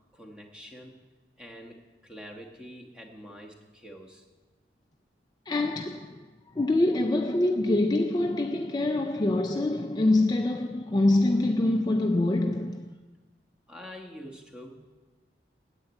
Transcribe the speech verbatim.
connection, and clarity amidst chaos. And do you ever feel guilty for taking care of yourself instead of constantly doing for the world? I used to.